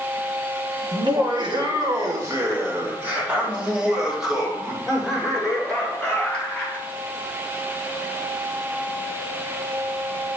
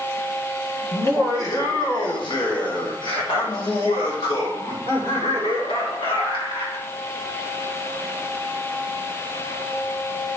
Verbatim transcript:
Why, hello there, and welcome.